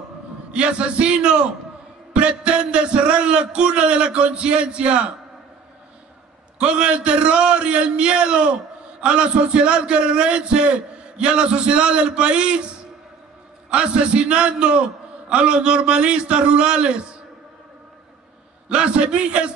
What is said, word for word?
y asesino pretende cerrar la cuna de la conciencia con el terror y el miedo a la sociedad guerrerense y a la sociedad del país, asesinando a los normalistas rurales. Las semillas